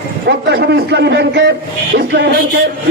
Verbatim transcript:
পদ্মা সেতু ইসলামী ব্যাংকের ইসলামী ব্যাংকের